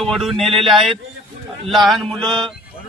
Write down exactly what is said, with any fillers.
ओढून नेलेले आहेत. लहान मुलं